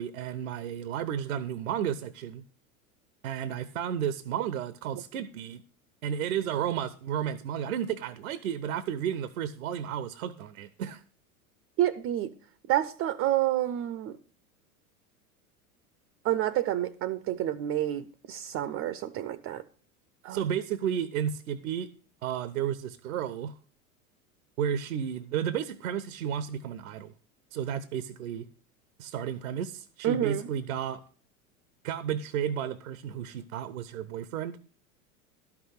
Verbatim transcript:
and my library just got a new manga section, and I found this manga. It's called Skip Beat, and it is a romance romance manga. I didn't think I'd like it, but after reading the first volume, I was hooked on it. Get Beat. That's the um. Oh no, I think I'm I'm thinking of Maid Summer or something like that. So Oh, basically, in Skip Beat, uh, there was this girl where she the, the basic premise is she wants to become an idol. So that's basically the starting premise. She mm-hmm. basically got got betrayed by the person who she thought was her boyfriend,